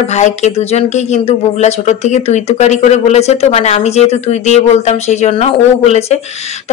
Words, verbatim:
ভাইকে দুজনকেই কিন্তু বুবলা ছোট থেকে তুই তুকারি করে বলেছে, তো মানে আমি যেহেতু তুই দিয়ে বলতাম সেই জন্য ও বলেছে। তো